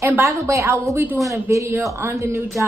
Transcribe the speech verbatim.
And by the way, I will be doing a video on the new job